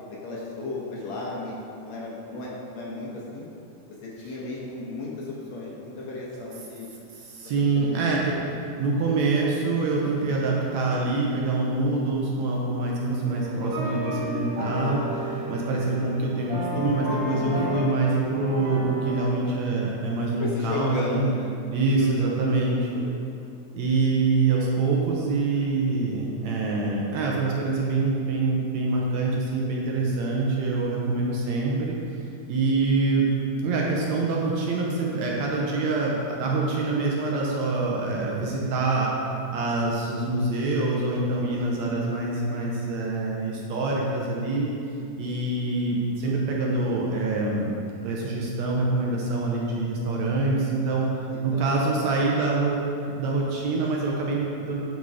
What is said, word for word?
daquelas sopas lá, não é, não, é, não é muito assim. Você tinha mesmo muitas opções, muita variação. Sim, é, no começo eu tentei adaptar ali, pegar um noodles com algo mais, mais próximo do ocidental, mais parecido com o que eu tenho costume, mas depois eu fui mais pro que realmente é, é mais local. Isso, exatamente. E aos poucos, e é, é, foi uma experiência bem, bem, bem marcante, assim, bem interessante, eu recomendo sempre. E é, a questão da rotina, você, é, cada dia, a rotina mesmo era só é, visitar as, os museus, ou então ir nas áreas mais, mais é, históricas ali, e sempre pegando é, sugestão, recomendação ali de restaurantes. Então, no caso, eu saí da, da rotina, mas eu acabei